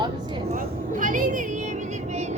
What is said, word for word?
Kaleyi de yiyebilir beyler.